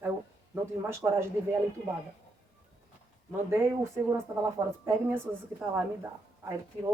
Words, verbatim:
Aí eu não tive mais coragem de ver ela entubada. Mandei, o segurança estava lá fora, disse, pegue minhas coisas que tá lá, me dá. Aí ele tirou